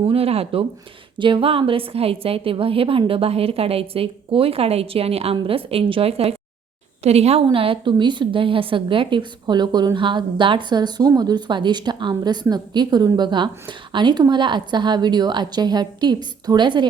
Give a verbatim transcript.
ऊन राहतो. जेव्हा आमरस खायचा आहे तेव्हा हे भांडं बाहेर काढायचे, कोय काढायची आणि आमरस एन्जॉय करायचा. तर ह्या उन्हाळ्यात तुम्हीसुद्धा ह्या सगळ्या टिप्स फॉलो करून हा दाटसर सुमधुर स्वादिष्ट आमरस नक्की करून बघा. आणि तुम्हाला आजचा हा व्हिडिओ, आजच्या ह्या टिप्स थोड्या जरी